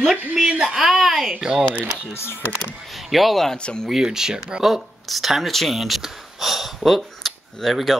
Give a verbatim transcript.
Look me in the eye. Y'all are just freaking. Y'all are on some weird shit, bro. Well, it's time to change. Well, there we go.